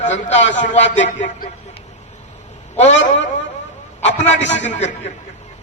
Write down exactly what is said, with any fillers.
जनता आशीर्वाद देगी और अपना डिसीजन करती है।